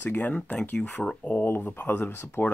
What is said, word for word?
again, thank you for all of the positive support